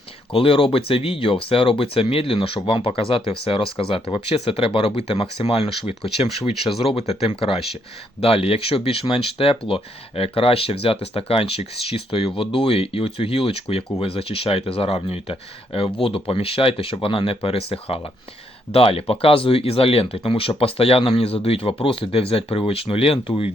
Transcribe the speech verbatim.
Коли робиться відео, все робиться медленно, щоб вам показати, все розказати. Взагалі це треба робити максимально швидко. Чим швидше зробите, тим краще. Далі, якщо більш-менш тепло, краще взяти стаканчик з чистою водою і оцю гілочку, яку ви зачищаєте, заравнюєте, в воду поміщайте, щоб вона не пересихала. Далі, показую ізоленту, тому що постійно мені задають питання, де взяти привичну ленту.